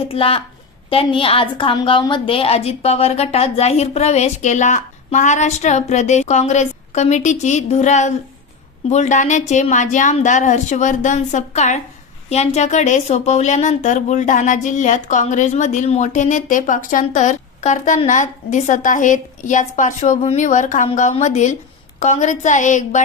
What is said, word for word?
घेतला. त्यांनी आज खामगावमध्ये अजित पवार गटात जाहीर प्रवेश केला. महाराष्ट्र प्रदेश काँग्रेस कमिटीची धुरा बुलढाण्याचे माजी आमदार हर्षवर्धन सपकाळ यांच्याकडे सोपवल्यानंतर बुलढाणा जिल्ह्यात काँग्रेसमधील मोठे नेते पक्षांतर करताना दिसत आहेत. याच पार्श्वभूमीवर खामगावमधील काँग्रेसचा एक